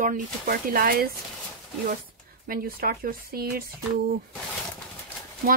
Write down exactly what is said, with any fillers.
don't need to fertilize your when you start your seeds. You